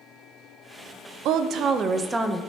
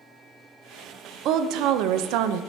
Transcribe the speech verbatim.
Old Thaler astonished.